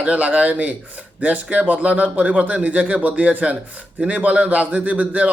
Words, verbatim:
কাজে লাগায়নি, দেশকে বদলানোর পরিবর্তে নিজেকে বদলিয়েছেন। তিনি বলেন, রাজনীতিবিদদের